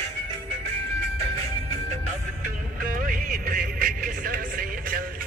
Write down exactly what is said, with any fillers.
अब तुमको ही देख के सांसें चलती